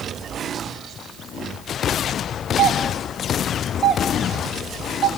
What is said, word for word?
(no speech)